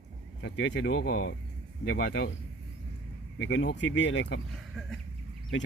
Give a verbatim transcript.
ถ้าเจอชะโดก็เดี๋ยวว่าจะไม่เกินหกสิบวิเลยครับ